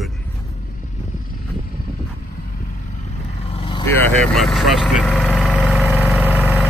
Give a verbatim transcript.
Here I have my trusted